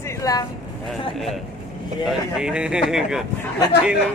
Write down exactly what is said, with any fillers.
lang. Kunci lang.